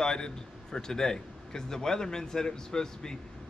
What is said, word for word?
excited for today because the weatherman said it was supposed to be